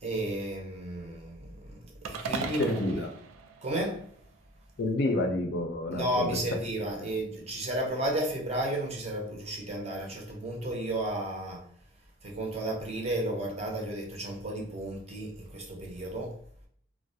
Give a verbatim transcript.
E, quindi serviva. Come? Serviva, dico. No, mi serviva. E ci sarei provati a febbraio, non ci sarei più riusciti ad andare. A un certo punto io a, fai conto ad aprile l'ho guardata, gli ho detto c'è un po' di ponti in questo periodo.